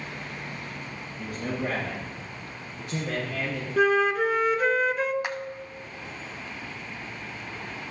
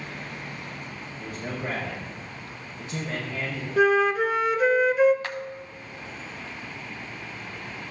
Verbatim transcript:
There was no grabbing. The two men handed